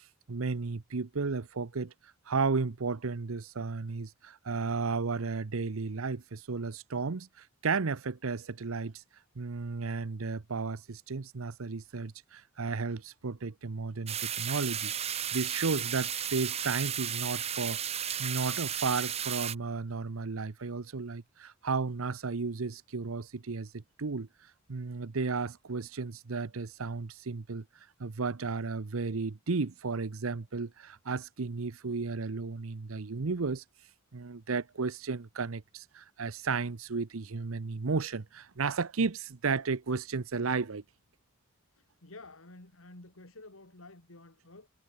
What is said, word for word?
Many people uh, forget how important the sun is uh, our uh, daily life. Solar storms can affect uh, satellites mm, and uh, power systems. NASA research uh, helps protect modern technology. This shows that space science is not for not uh, far from uh, normal life. I also like how NASA uses curiosity as a tool. Mm, they ask questions that uh, sound simple uh, but are uh, very deep. For example, asking if we are alone in the universe. Mm, that question connects uh, science with human emotion. NASA keeps that uh, questions alive, I think. Yeah, I mean, and the question about life beyond Earth